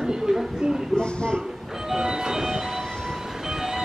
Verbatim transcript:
ご注意ください。